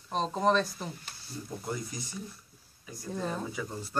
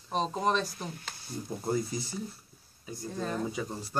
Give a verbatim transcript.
¿O cómo ves tú? Un poco difícil, hay que tener mucha constancia.